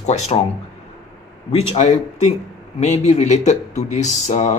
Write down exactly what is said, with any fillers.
quite strong, which I think may be related to this uh,